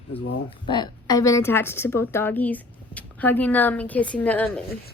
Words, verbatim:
as well. But I've been attached to both doggies, hugging them and kissing them and